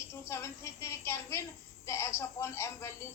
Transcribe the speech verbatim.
two seventy-three Kelvin, the X upon M value